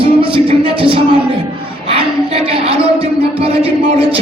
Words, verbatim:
ምስክርነት ትሰማለህ። አለቀ። አልወልድም ነበረ ግን መውለድ